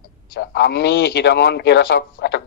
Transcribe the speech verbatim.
আচ্ছা, আমি হিরামন এরা সব একটা